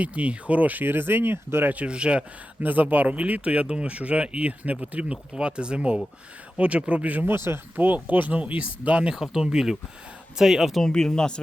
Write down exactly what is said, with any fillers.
літній хорошій резині, до речі, вже незабаром і літо, я думаю, що вже і не потрібно купувати зимову. Отже, пробіжимося по кожному із даних автомобілів. Цей автомобіль у нас